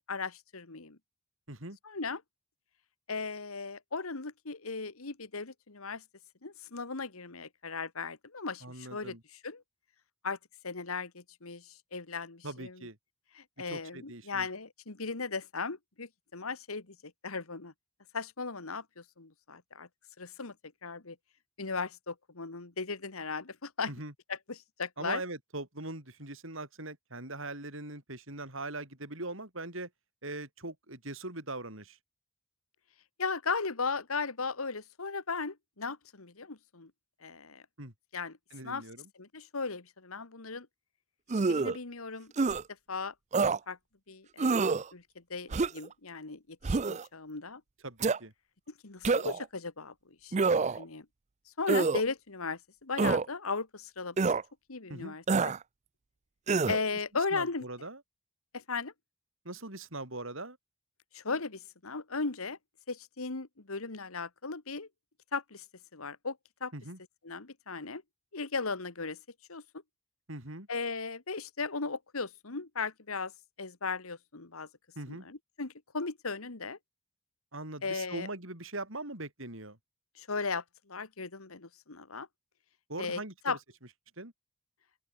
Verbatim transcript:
araştırmayayım. Hı hı. Sonra, eee, oradaki, eee, iyi bir devlet üniversitesinin sınavına girmeye karar verdim ama şimdi şöyle Anladım. düşün, artık seneler geçmiş, Tabii evlenmişim. ki. Birçok şey Emm, değişmiş. yani, şimdi birine desem büyük ihtimal şey diyecekler bana, "Ya, saçmalama, ne yapıyorsun bu saatte? Artık sırası mı tekrar bir üniversite okumanın? Delirdin herhâlde." falan Hı hı. gibi Ama yaklaşacaklar. evet, toplumun düşüncesinin aksine kendi hayallerinin peşinden hâlâ gidebiliyor olmak bence, eee, çok, eee, cesur bir davranış. Ya, galiba galiba öyle. Sonra ben ne yaptım biliyor musun? Eee, Hıh. yani, Seni sınav dinliyorum. sistemi de şöyleymiş tabii ben bunların hiçbirini de bilmiyorum. İlk defa, eee, farklı bir, eee, ülkedeyim, yani, yetişkin çağımda. Tabii ki. Dedim ki nasıl olacak acaba bu iş? Hani, sonra devlet üniversitesi bayağı da Avrupa sıralaması çok iyi bir Hı hı. üniversite. Eee, Nasıl bir sınav öğrendim bu ki arada? Efendim? Nasıl bir sınav bu arada? Şöyle bir sınav, önce seçtiğin bölümle alakalı bir kitap listesi var. O Hı kitap hı. listesinden bir tane ilgi alanına göre seçiyorsun, Hı hı. eee, ve, işte, onu okuyorsun. Belki biraz ezberliyorsun bazı Hı hı. kısımlarını. Çünkü komite önünde Anladım. Bir eee savunma gibi bir şey yapman mı bekleniyor? Şöyle yaptılar, girdim ben o sınava. Bu arada Eee, hangi kitabı kitap seçmiştin?